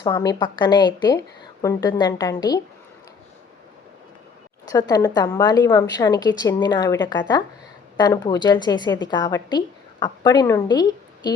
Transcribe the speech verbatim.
స్వామి పక్కనే అయితే ఉంటుందంటండి. సో తను తంబాలి వంశానికి చెందిన ఆవిడ కదా, తను పూజలు చేసేది కాబట్టి అప్పటి నుండి ఈ